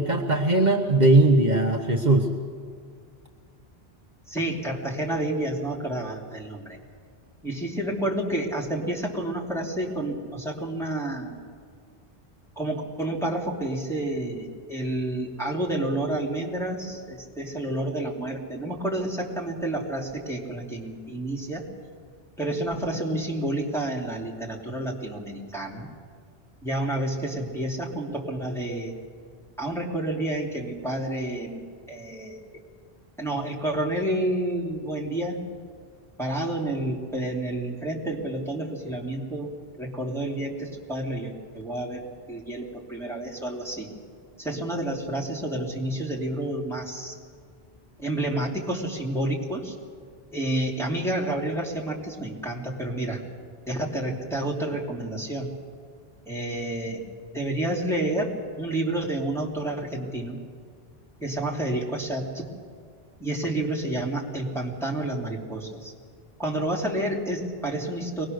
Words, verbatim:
Cartagena de India, Jesús. Sí, Cartagena de Indias, no acordaba del nombre. Y sí, sí recuerdo que hasta empieza con una frase, con, o sea, con una, como con un párrafo que dice el, algo del olor a almendras, este es el olor de la muerte. No me acuerdo exactamente la frase que, con la que inicia, pero es una frase muy simbólica en la literatura latinoamericana. Ya una vez que se empieza, junto con la de, aún recuerdo el día en que mi padre, eh, no, el coronel Buendía, parado en el, en el frente del pelotón de fusilamiento, recordó el día en que su padre lo llevó a ver el hielo por primera vez o algo así. O sea, es una de las frases o de los inicios del libro más emblemáticos o simbólicos. Eh, a mí Gabriel García Márquez me encanta, pero mira, déjate, te hago otra recomendación. Eh, deberías leer un libro de un autor argentino que se llama Federico Achat, y ese libro se llama El pantano de las mariposas. Cuando lo vas a leer, es, parece una historia